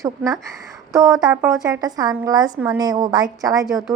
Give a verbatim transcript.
শুকনা। তো তারপর হচ্ছে একটা সানগ্লাস, মানে ও বাইক চালায় যেহেতু